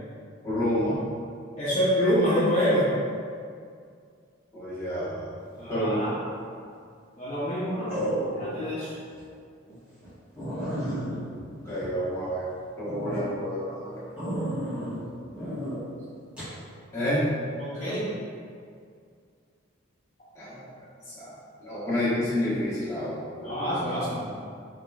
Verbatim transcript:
Roma. Eso es pluma de coger. Oye, habla. No es Pero, verdad. No es lo mismo, ¿no? oh, Fíjate de eso. ok, vamos a ver. Lo voy a poner en cuadro. ¿Eh? Ok. Ah, lo voy a poner difícil, difícil ahora. No, hazlo, hazlo.